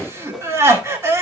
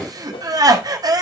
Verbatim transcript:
(no speech)